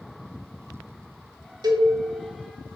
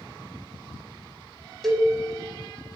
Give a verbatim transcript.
(no speech)